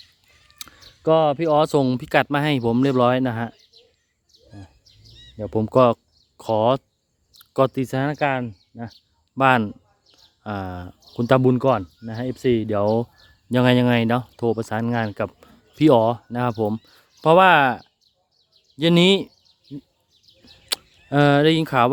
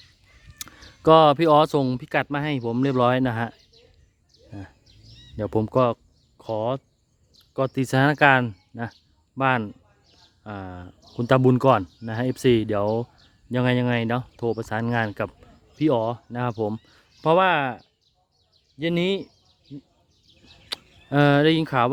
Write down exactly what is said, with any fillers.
ก็พี่อ๋อส่งพิกัดมาให้ผมเรียบร้อยนะฮะเดี๋ยวผมก็ขอก็ติดสถานการณ์นะบ้านคุณตาบุญก่อนนะฮะ เอฟ ซี เดี๋ยวยังไงยังไงเนาะโทรประสานงานกับพี่อ๋อนะครับผมเพราะว่าเย็นนี้เอ่อได้ยินข่าว